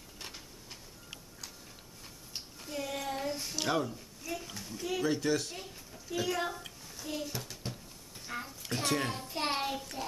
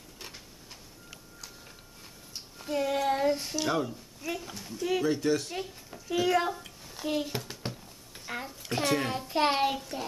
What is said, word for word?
Oh, rate this a ten.